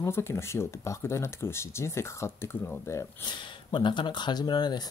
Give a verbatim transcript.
その時の費用って莫大になってくるし、人生かかってくるので、まあ、なかなか始められないです。